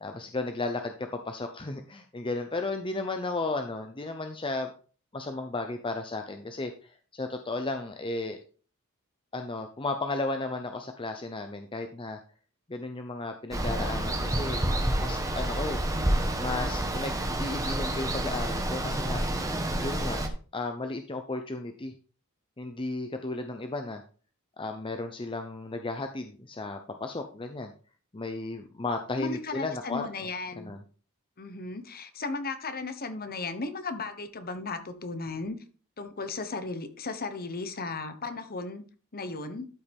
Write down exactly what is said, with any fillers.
Tapos ikaw naglalakad ka papasok, yung gano'n. Pero hindi naman ako ano, hindi naman siya masamang bagay para sa'kin kasi sa totoo lang, eh, ano, pumapangalawa naman ako sa klase namin kahit na gano'n yung mga pinagdaraanan ko. Kasi mas ano ko, eh, mas pinag-iigihan ko yung pag-aaral ko kasi nga yun nga, ah, maliit yung opportunity. Hindi katulad ng iba na, ah, meron silang naghahatid sa papasok, ganyan. May Mga matahimik sila na karanasan mo na kwarto, 'yan. gano'n. Mhm. Sa mga karanasan mo na 'yan, may mga bagay ka bang natutunan tungkol sa sarili sa sarili sa panahon na yun?